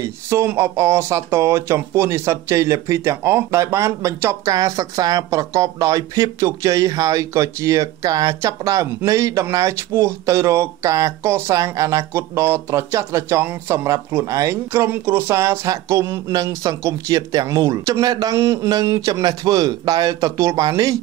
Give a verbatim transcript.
សូមអបអរសាទរចំពោះនិស្សិតជ័យលាភីទាំងអស់ដែលបានបញ្ចប់ការសិក្សាប្រកបដោយភាពជោគជ័យហើយក៏ជាការចាប់ផ្ដើមនៃដំណើរឆ្ពោះទៅរកការកសាងអនាគតដ៏ត្រចះត្រចង់សម្រាប់ខ្លួនឯងក្រុមគ្រួសារសហគមន៍និងសង្គមជាតិទាំងមូលចំណេះដឹងនិងចំណេះធ្វើដែលទទួលបាននេះ